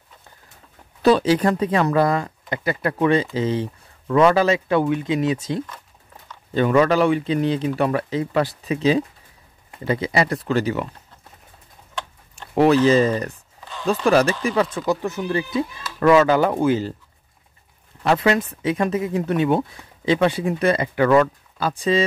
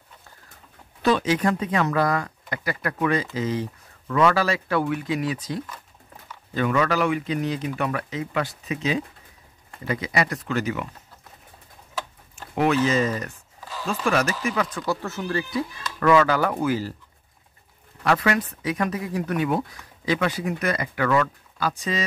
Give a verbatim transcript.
তো এইখান থেকে আমরা একটা একটা করে এই রডালা একটা হুইলকে নিয়েছি এবং রডালা হুইলকে নিয়ে কিন্তু আমরা এই পাশ থেকে এটাকে অ্যাটাচ করে দিব। ও ইয়েস দোস্তরা, দেখতেই পাচ্ছ কত সুন্দর একটি রডালা হুইল। আর ফ্রেন্ডস, এখান থেকে কিন্তু নিব এই পাশে কিন্তু একটা রড আছে।